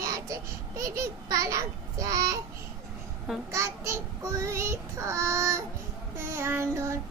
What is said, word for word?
Titik palak saya, kata kuih thor,